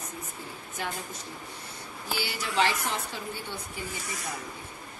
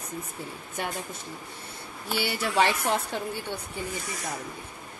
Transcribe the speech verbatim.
इसके लिए ज़्यादा कुछ नहीं। ये जब वाइट सॉस करूँगी तो उसके लिए भी डालूँगी।